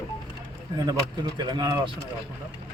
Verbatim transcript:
నిన్న భక్తులు తెలంగాణ రాష్ట్రమే కాకుండా